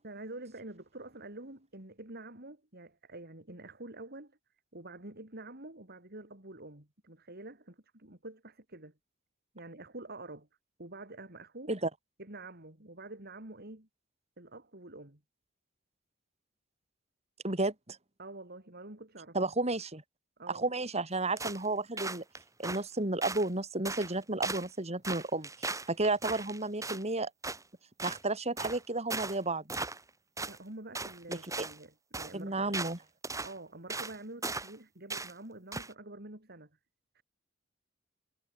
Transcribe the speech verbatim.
انا عايزه اقول لك بقى ان الدكتور اصلا قال لهم ان ابن عمه يعني يعني ان اخوه الاول، وبعدين ابن عمه، وبعد كده الاب والام. انت متخيله؟ انا ما كنتش ما كنتش بحسب كده. يعني اخوه الاقرب، وبعد أهم اخوه ايه ده؟ ابن عمه، وبعد ابن عمه ايه؟ الاب والام. بجد؟ اه والله معلومه ما كنتش طب اعرفها. اخوه ماشي، اه. اخوه ماشي عشان انا عارفه ان هو واخد ال- النص من الاب والنص نص الجينات من الاب ونص الجينات من الام، فكده يعتبر هما مية في المية. ما اختلفش شويه حاجات كده، هما زي بعض. لا هم بقى في ال لكن في ال يعني اما ابن راحوا عمه اه اما راحوا بقى يعملوا تحليل، جابوا ابن عمه. ابن عمه كان اكبر منه بسنه.